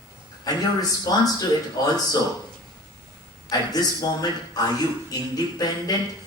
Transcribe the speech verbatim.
And your response to it also, at this moment, are you independent